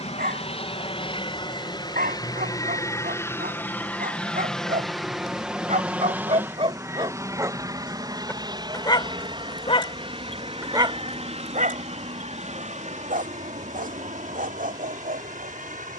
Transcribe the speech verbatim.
(no speech)